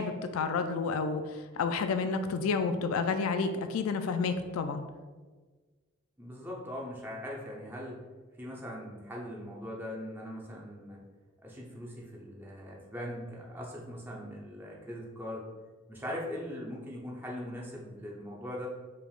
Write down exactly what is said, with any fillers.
بتتعرض له او او حاجه منك تضيع وبتبقى غاليه عليك، اكيد انا فاهماك طبعا. بالضبط آه، مش عارف يعني هل في مثلًا حل للموضوع ده إن أنا مثلًا أشيل فلوسي في ال في بنك، أصرف مثلًا من الcredit card، مش عارف إيه اللي ممكن يكون حل مناسب للموضوع ده.